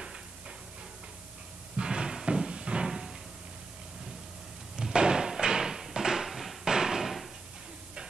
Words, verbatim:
(no speech)